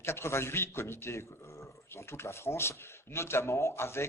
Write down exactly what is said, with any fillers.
quatre-vingt-huit comités euh, dans toute la France, notamment avec